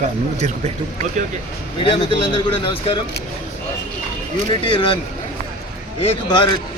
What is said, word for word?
Media మిత్రులందరూ కూడా నమస్కారం. యూనిటీ రన్, ఏక్ భారత్